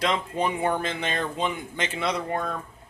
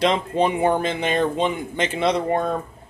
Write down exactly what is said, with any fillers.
dump one worm in there, one make another worm,